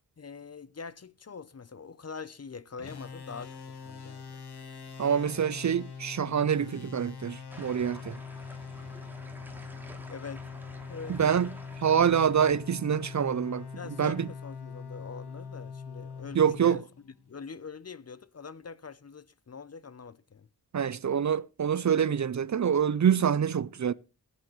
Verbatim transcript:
Ee, gerçekçi olsun mesela. O kadar şeyi yakalayamadı. Daha çok hoşuma geldi. Ama mesela şey şahane bir kötü karakter. Moriarty. Evet. Evet. Ben hala daha etkisinden çıkamadım bak. Yani Ben saymayayım bir mı son sezonda olanları da şimdi yok ölmüştü. yok. Son biz ölü, ölü diye biliyorduk. Adam bir daha karşımıza çıktı. Ne olacak anlamadık yani. Ha işte onu onu söylemeyeceğim zaten. O öldüğü sahne çok güzel.